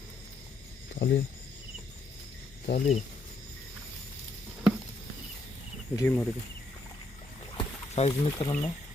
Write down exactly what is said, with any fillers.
चालू आहे चालू आहे घे मरू साईज मित्रांनो